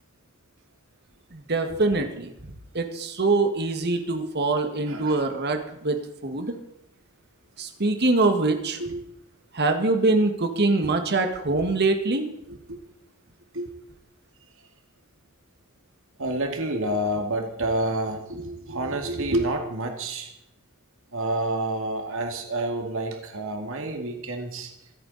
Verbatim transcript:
Definitely. It's so easy to fall into a rut with food. Speaking of which, have you been cooking much at home lately? A little, uh, but uh, honestly, not much uh, as I would like. Uh, my weekends